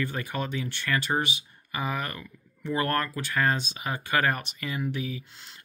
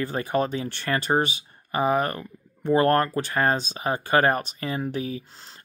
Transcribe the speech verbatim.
They call it the Enchanter's uh, Warlock, which has uh, cutouts in the